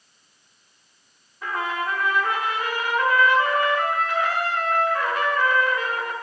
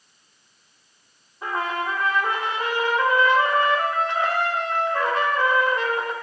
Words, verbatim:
(no speech)